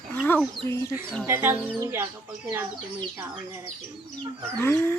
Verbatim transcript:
Ah, okay. Tatago ko dyan kapag sinabi ko may tao narating. Okay.